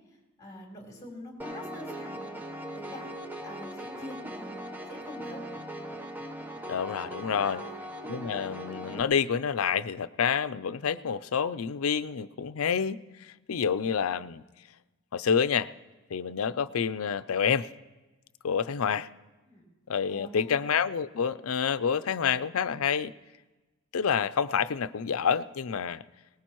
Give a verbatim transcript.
à, nội dung nó quá sơ sài, đúng không? À, dễ chiêm nhiều, dễ không nào? Đúng rồi, đúng rồi. Nhưng mà nói đi quay nói lại thì thật ra mình vẫn thấy có một số diễn viên thì cũng hay. Ví dụ như là hồi xưa á nha, thì mình nhớ có phim, a, Tèo Em của Thái Hòa, rồi, à, Tiệc Trăng Máu Ồ! của của, ờ, của Thái Hòa cũng khá là hay. Tức là không phải phim nào cũng dở, nhưng mà